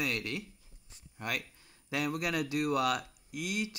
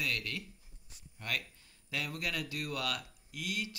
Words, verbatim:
eighty, right? Then we're gonna do uh, e